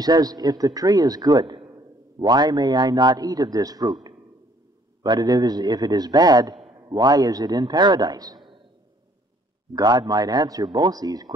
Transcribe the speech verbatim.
He says, if the tree is good, why may I not eat of this fruit? But if it is, if it is bad, why is it in paradise? God might answer both these questions.